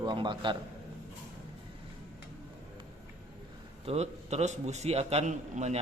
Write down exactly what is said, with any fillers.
ruang bakar. Tuh, terus busi akan